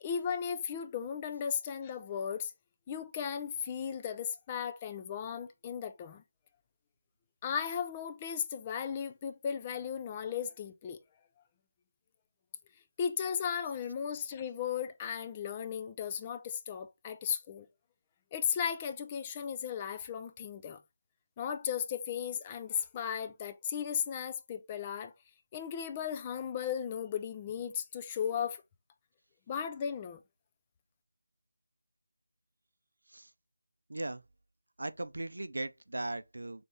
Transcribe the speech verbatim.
Even if you don't understand the words, you can feel the respect and warmth in the tone. I have noticed value people value knowledge deeply. Teachers are almost revered and learning does not stop at school. It's like education is a lifelong thing there, not just a phase, and despite that seriousness, people are incredible, humble, nobody needs to show off, but they know. Yeah, I completely get that. Uh,